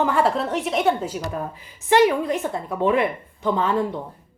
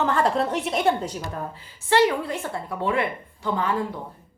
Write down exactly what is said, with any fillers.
하다 그런 의지가 있다는 뜻이거든. 쓸 용의가 있었다니까. 뭐를? 더 많은 돈.